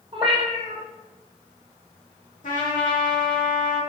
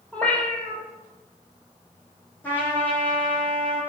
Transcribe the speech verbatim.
(no speech)